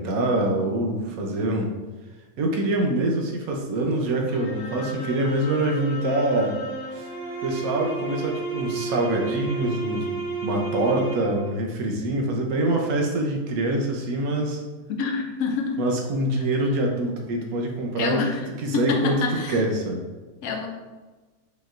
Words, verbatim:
Tá, ou fazer um. Eu queria mesmo, assim, faz anos já que eu não faço, eu queria mesmo era juntar o pessoal e começar tipo uns salgadinhos, uns- uma torta, um refrizinho, fazer bem uma festa de criança, assim, mas, mas com dinheiro de adulto, que aí tu pode comprar Eu, o que tu quiser e quanto tu quer, sabe? eu